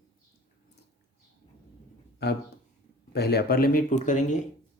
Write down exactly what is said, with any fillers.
अब पहले upper limit put करेंगे